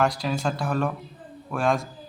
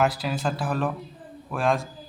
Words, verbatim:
first অ্যান্সারটা হলো ওয়াজ